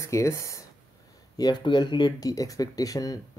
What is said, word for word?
case you have to calculate the expectation